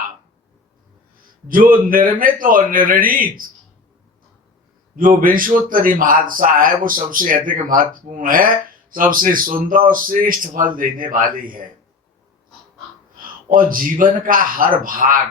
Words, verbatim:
जो निर्मित और निर्णीत जो विंशोत्तरी महादशा है वो सबसे अधिक महत्वपूर्ण है, सबसे सुंदर और श्रेष्ठ फल देने वाली है। और जीवन का हर भाग